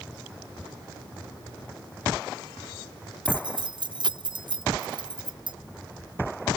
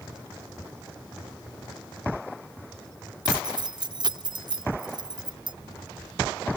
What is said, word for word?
(no speech)